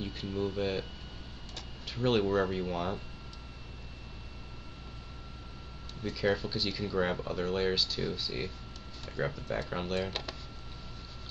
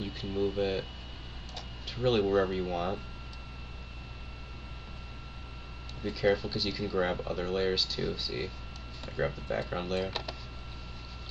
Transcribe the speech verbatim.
you can move it to really wherever you want. Be careful because you can grab other layers too. See, I grabbed the background layer.